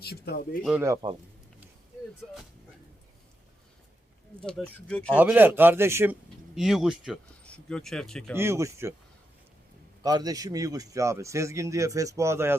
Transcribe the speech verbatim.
Çift abi. Böyle yapalım. Evet abi. Burada da şu gök abiler erkek. Kardeşim iyi kuşçu. Şu gök erkek abi. İyi kuşçu. Kardeşim iyi kuşçu abi. Sezgin diye Facebook'a da yaz.